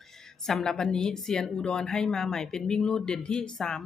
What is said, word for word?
สำหรับวันนี้เซียนอุดรให้มาใหม่เป็นวิ่งรูดเด่นที่สาม